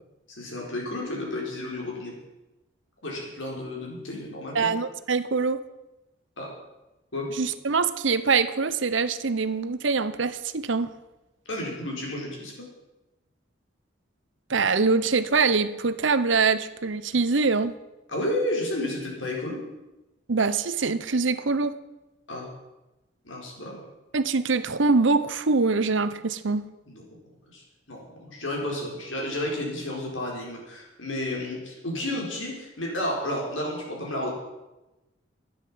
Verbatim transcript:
C'est c'est un peu écolo, tu vois, de pas utiliser l'eau du robinet. Moi, j'ai plein de de bouteilles Bah normalement. non, c'est pas écolo. Ah, ouais. Justement, ce qui est pas écolo, c'est d'acheter des bouteilles en plastique, hein. Ah, mais du coup, l'eau de chez moi, je l'utilise pas. Bah, l'eau de chez toi, elle est potable, là, tu peux l'utiliser, hein. Ah oui, oui, oui, je sais, mais c'est peut-être pas écolo. Bah si, c'est plus écolo. Ah, mince, bah, En fait, tu te trompes beaucoup, euh, j'ai l'impression. non, non, je dirais pas ça. Je dirais, je dirais qu'il y a une différence de paradigme. Mais, hum, ok, ok. Mais alors, alors, non, tu pourras pas me la redire.